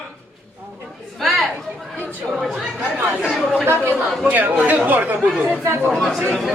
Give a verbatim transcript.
Ні, не борта буду.